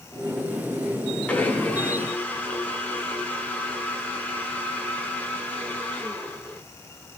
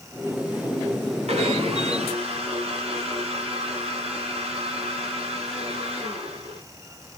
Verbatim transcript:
(no speech)